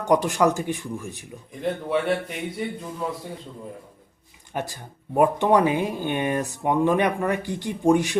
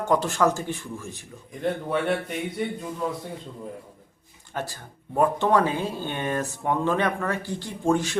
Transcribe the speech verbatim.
কত সাল থেকে শুরু হয়েছিল? এটা দু হাজার তেইশে জুন মাস থেকে শুরু হয়ে আমাদের। আচ্ছা, বর্তমানে স্পন্দনে আপনারা কি কি পরিষেবা